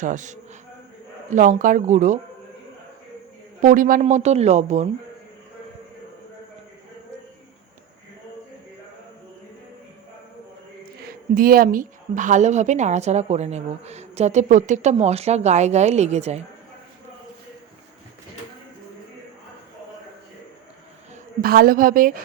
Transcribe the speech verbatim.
Sauce, লঙ্কার গুঁড়ো, পরিমাণ মতো লবণ, দিয়ে আমি ভালোভাবে নাড়াচাড়া করে নেব যাতে প্রত্যেকটা মশলা গায়ে গায়ে লেগে যায়। ভালোভাবে